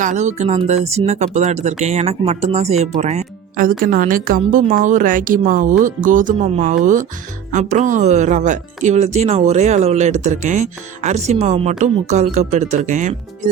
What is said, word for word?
அளவுக்கு நான் அந்த சின்ன கப்பு தான் எடுத்திருக்கேன். எனக்கு மட்டும்தான் செய்ய போகிறேன். அதுக்கு நான் கம்பு மாவு, ராகி மாவு, கோதுமை மாவு, அப்புறம் ரவை இவ்வளோத்தையும் நான் ஒரே அளவில் எடுத்திருக்கேன். அரிசி மாவு மட்டும் முக்கால் கப் எடுத்திருக்கேன்.